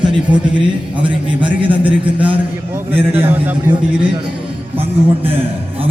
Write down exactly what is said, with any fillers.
போட்டியிலே அவர் இங்கே வருகை தந்திருக்கின்றார். நேரடியாக இந்த போட்டியிலே பங்கு கொண்ட